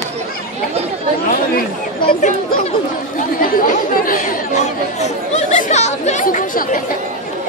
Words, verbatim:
Burada kaldı.